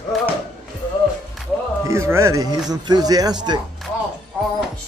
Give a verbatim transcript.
He's ready. He's enthusiastic.